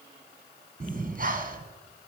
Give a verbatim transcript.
(no speech)